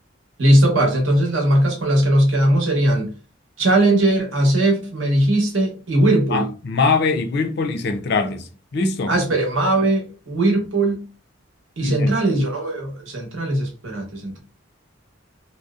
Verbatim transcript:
Listo, parce. Entonces las marcas con las que nos quedamos serían Challenger, Acef, me dijiste, y Whirlpool. Ah, Mave y Whirlpool y centrales. ¿Listo? Ah, espere, Mave, Whirlpool y centrales. Yo no veo. Centrales, espérate. Centrales.